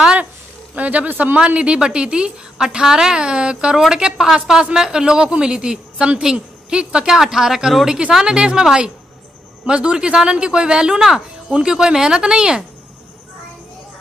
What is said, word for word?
जब सम्मान निधि बटी थी अठारह करोड़ के पास पास में लोगों को मिली थी समथिंग, ठीक। तो क्या अठारह करोड़ ही किसान है देश में भाई? मजदूर किसानन की कोई वैल्यू ना, उनकी कोई मेहनत नहीं है।